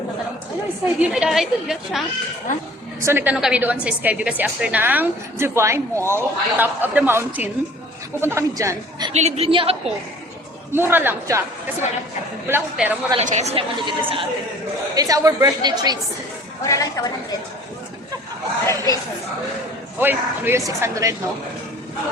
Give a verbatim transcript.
Hello, Skyview. Nag-idol ka siya. Huh? So, nagtanong kami doon sa Skyview kasi after ng Dubai Mall, top of the mountain, pupunta kami dyan. Lilibre niya ako. Mura lang siya. Kasi wala, wala akong pera. Mura lang siya. Kasi siya manilibre sa atin. It's our birthday treats. Mura lang siya. one hundred. Uy, ano yung six hundred, no?